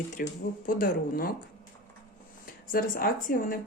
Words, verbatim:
в подарунок. Зараз акція, вони